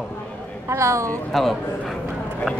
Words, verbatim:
Hello. Hello.